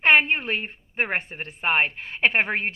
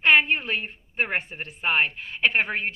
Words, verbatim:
and you leave the rest of it aside. If ever you